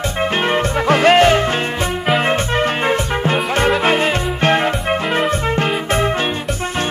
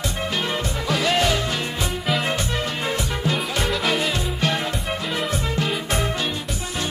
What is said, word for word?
(no speech)